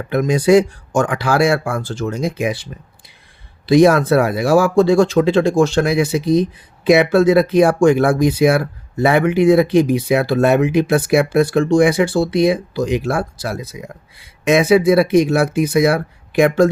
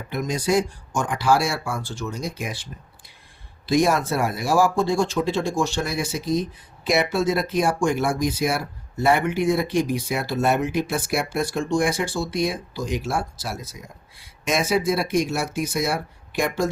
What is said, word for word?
Capital में से और अठारह हज़ार पाँच सौ जोड़ेंगे कैश में, तो ये आंसर आ जाएगा। अब आपको देखो छोटे छोटे क्वेश्चन है, जैसे कि कैपिटल दे रखी है आपको एक लाख बीस हज़ार, लायबिलिटी दे रखी है बीस हज़ार, तो liability plus capital equal to assets होती है, तो एक लाख चालीस हज़ार। एसेट दे रखी है एक लाख तीस हज़ार, कैपिटल